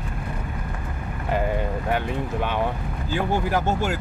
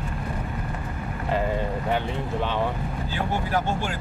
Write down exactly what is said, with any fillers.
É, tá lindo lá, ó. E eu vou virar borboleta.